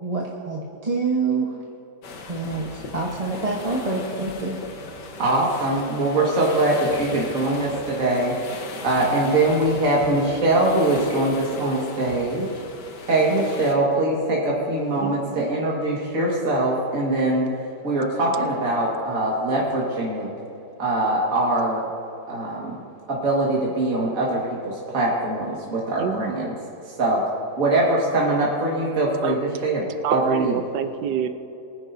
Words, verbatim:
what we'll do is I'll turn it back over. Thank you. Awesome. Well, we're so glad that you could join us today. Uh, and then we have Michelle, who has joined us on stage. Hey, Michelle, please take a few moments to introduce yourself, and then we are talking about uh, leveraging uh, our um, ability to be on other people's platforms with our brands. So whatever's coming up for you, feel free to share. Over to you. Thank you.